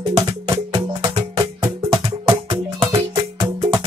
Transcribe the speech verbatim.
(no speech)